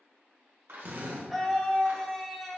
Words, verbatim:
(no speech)